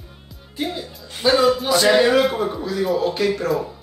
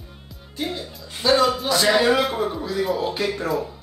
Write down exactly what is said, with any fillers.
Tiene, bueno, no o sé. O sea, yo como, como que digo, ok, pero